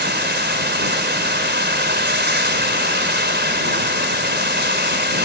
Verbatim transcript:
(no speech)